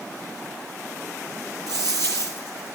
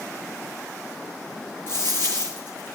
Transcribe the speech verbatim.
(no speech)